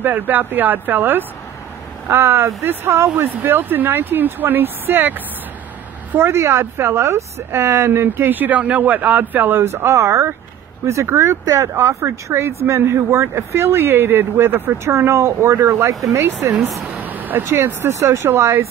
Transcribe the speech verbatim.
About the Oddfellows. Uh, this hall was built in nineteen twenty-six for the Oddfellows, and in case you don't know what Oddfellows are, it was a group that offered tradesmen who weren't affiliated with a fraternal order like the Masons a chance to socialize